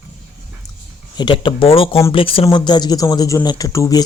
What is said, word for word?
এটা একটা বড় কমপ্লেক্সের মধ্যে আজকে তোমাদের জন্য একটা টু বিএইচকে